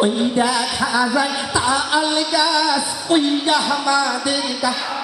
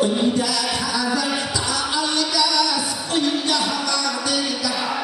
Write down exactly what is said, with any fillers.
ওইটা খাজার তাল গাছ ওইটা আমাদের গাছ